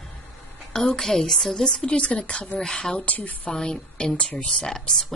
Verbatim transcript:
Okay, so this video is going to cover how to find intercepts.